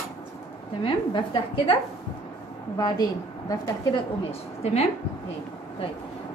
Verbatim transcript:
تمام. بفتح كده وبعدين بفتح كده القماش. تمام اهي. طيب